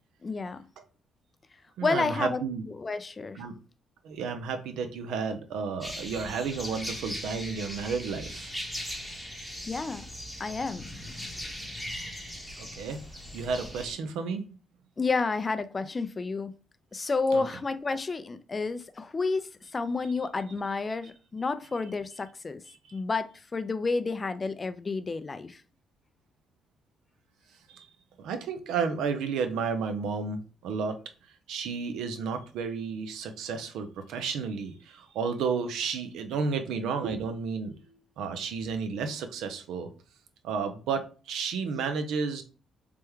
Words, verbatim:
Yeah. Mm, Well, I I'm have a happy. question. I'm, yeah, I'm happy that you had uh you're having a wonderful time in your married life. Yeah, I am. Okay. You had a question for me? Yeah, I had a question for you. So, Okay. my question is, who is someone you admire not for their success, but for the way they handle everyday life? I think I'm, I really admire my mom a lot. She is not very successful professionally, although she, don't get me wrong, I don't mean uh, she's any less successful, uh, but she manages